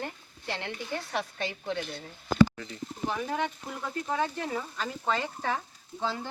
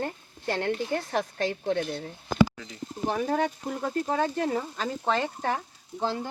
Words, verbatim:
চ্যানেলটিকে সাবস্ক্রাইব করে দেবে। গন্ধরাজ ফুলকপি করার জন্য আমি কয়েকটা গন্ধ